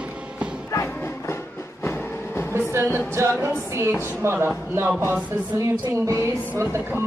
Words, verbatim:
Mister Jagan C H Mara now pass the saluting base with the